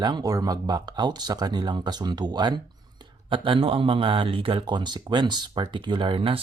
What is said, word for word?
lang or mag-back out sa kanilang kasunduan? At ano ang mga legal consequence, particular na